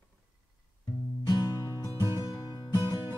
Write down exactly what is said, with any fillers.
(no speech)